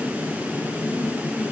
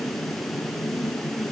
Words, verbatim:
(no speech)